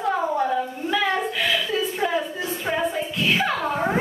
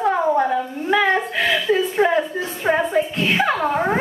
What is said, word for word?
Oh, what a mess. This dress, this dress, I cannot